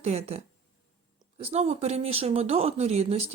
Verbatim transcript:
тете. Знову перемішуємо до однорідності.